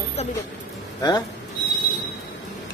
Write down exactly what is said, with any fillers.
कमी देते हैं।